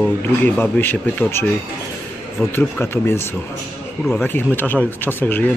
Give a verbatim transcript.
U drugiej baby się pyta, czy wątróbka to mięso. Kurwa, w jakich my czasach, czasach żyjemy?